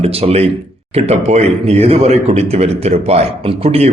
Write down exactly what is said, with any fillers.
சொல்லி கிட்ட போய் நீ எதுவரை குடித்து வெறுத்திருப்பாய், உன் குடியை